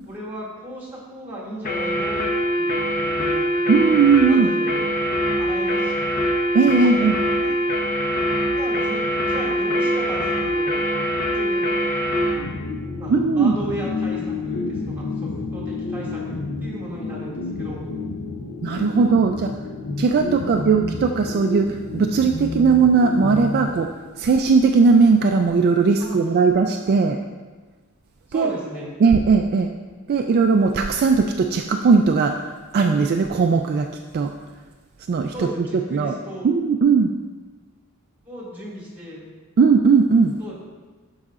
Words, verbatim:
これはこうした方がいいんじゃないかなるほど。じゃあ怪我とか病気とかそういう物理的なものもあれば、こう精神的な面からもいろいろリスクを洗い出して、そうですね。ええええでいろいろもうたくさんときっとチェックポイントがあるんですよね。項目がきっとその一つ一つの。うんうん。を準備して、うんうんうん。